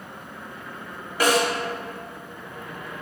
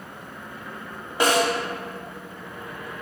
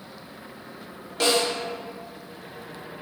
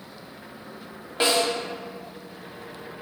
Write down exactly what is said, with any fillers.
(no speech)